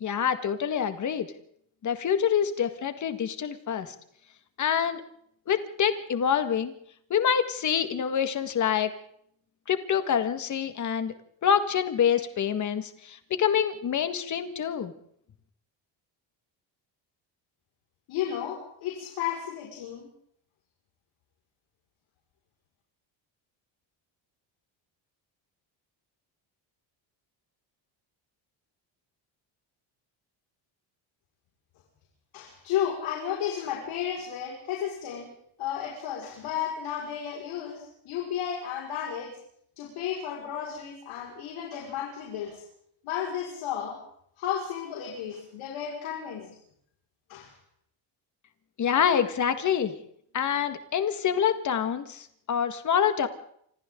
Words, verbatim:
Yeah, totally agreed. The future is definitely digital first. And with tech evolving, we might see innovations like cryptocurrency and blockchain based payments becoming mainstream too. You know, it's fascinating. True, I noticed my parents were hesitant uh, at first, but now they use U P I and wallets to pay for groceries and even their monthly bills. Once they saw how simple it is, they were convinced. Yeah, exactly. And in similar towns or smaller towns,